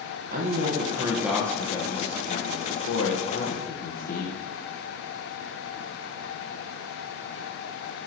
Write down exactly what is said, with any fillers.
How do you know which bird drops the best nesting packages before I start with picking seed?